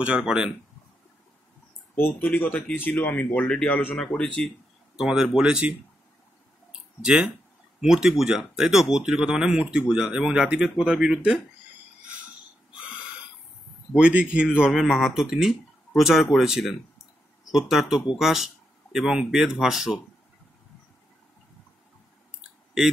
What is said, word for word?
প্রচার করেন। পৌত্তলিকতা কী ছিল আমি অলরেডি আলোচনা করেছি, তোমাদের বলেছি যে মূর্তি পূজা, তাই তো? পৌত্তলিকতা মানে মূর্তি পূজা এবং জাতিভেদ প্রথার বিরুদ্ধে বৈদিক হিন্দু ধর্মের মাহাত্ম্য তিনি প্রচার করেছিলেন। সত্যার্থ প্রকাশ এবং বেদ ভাষ্য